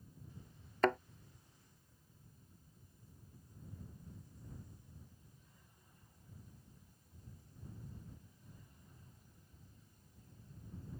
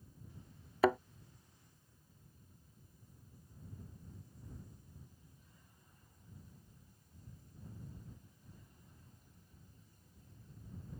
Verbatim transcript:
(no speech)